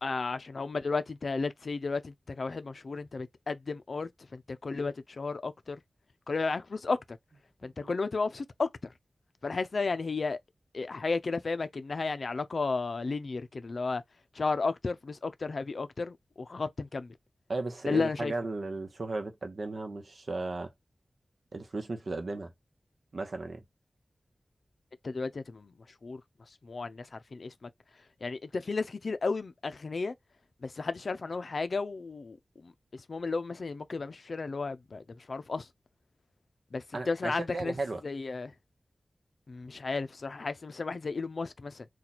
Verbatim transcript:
آه عشان هما دلوقتي انت let's say دلوقتي انت كواحد مشهور انت بتقدم ارت، فانت كل ما تتشهر اكتر كل ما معاك فلوس اكتر، فانت كل ما تبقى مبسوط اكتر. فانا حاسس انها يعني هي حاجه كده فاهمه كأنها يعني علاقه لينير كده، اللي هو شهر اكتر فلوس اكتر هابي اكتر وخط مكمل. اي بس ده اللي انا الحاجة شايفه. اللي الشهرة بتقدمها مش آه، الفلوس مش بتقدمها مثلا يعني. انت دلوقتي هتبقى مشهور مسموع الناس عارفين اسمك، يعني انت في ناس كتير قوي اغنياء بس محدش يعرف عنهم حاجه و- واسمهم اللي هو مثلا ممكن يبقى ماشي في الشارع اللي هو ب- ده مش معروف اصلا. بس انت انا مثلا انا شايف دي عندك حاجة ناس حلوة. زي مش عارف الصراحه، حاسس مثلا واحد زي ايلون ماسك مثلا